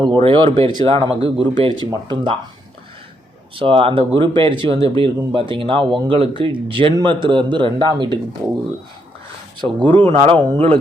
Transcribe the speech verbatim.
ஒரே ஒரு பயிற்சி தான் நமக்கு குரு பயிற்சி மட்டும்தான். ஸோ அந்த குரு பயிற்சி வந்து எப்படி இருக்குன்னு பார்த்தீங்கன்னா, உங்களுக்கு ஜென்மத்தில் வந்து ரெண்டாம் வீட்டுக்கு போகுது. ஸோ குருவினால் உங்களுக்கு